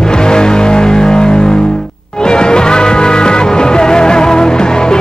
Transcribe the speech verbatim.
(no speech)